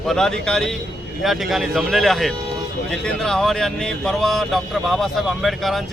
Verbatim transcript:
पदाधिकारी या ठिकाणी जमलेले आहेत। जितेंद्र आव्हाड यांनी परवा डॉक्टर बाबासाहेब आंबेडकरांचे